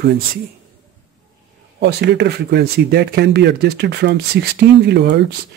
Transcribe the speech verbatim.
frequency, oscillator frequency that can be adjusted from sixteen kilohertz